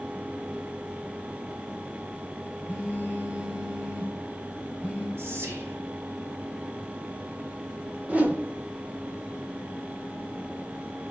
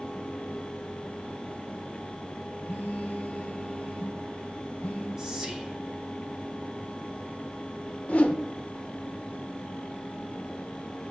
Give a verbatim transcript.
C.